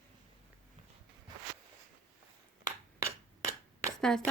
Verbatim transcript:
İstersen